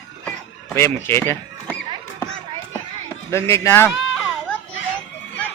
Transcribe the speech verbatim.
Bây giờ một chết thế. Đừng nghịch nào.